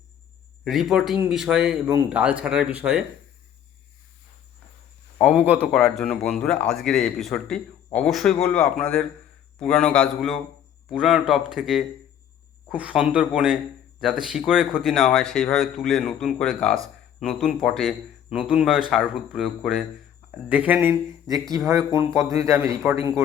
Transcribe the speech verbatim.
Reporting বিষয়ে এবং ডাল ছাড়ার বিষয়ে অবগত করার জন্য বন্ধুরা আজকের এই এপিসোডটি। অবশ্যই বলবো আপনাদের পুরানো গাছগুলো পুরানো টব থেকে খুব সন্তর্পণে, যাতে শিকড়ের ক্ষতি না হয় সেইভাবে তুলে নতুন করে গাছ নতুন পটে নতুনভাবে সার ওষুধ প্রয়োগ করে দেখে নিন যে কীভাবে কোন পদ্ধতিতে আমি রিপোর্টিং